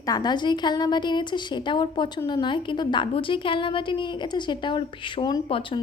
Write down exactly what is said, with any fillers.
দাদা যেই খেলনা বাটি এনেছে সেটা ওর পছন্দ নয়, কিন্তু দাদু যেই খেলনা বাটি নিয়ে গেছে সেটা ওর ভীষণ পছন্দ।